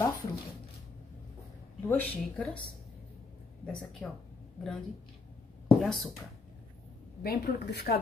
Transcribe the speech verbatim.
a fruta. Duas xícaras, dessa aqui, ó, grande, de açúcar. Bem pro liquidificador.